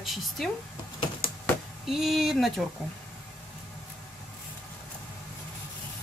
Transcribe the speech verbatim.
Чистим и на терку.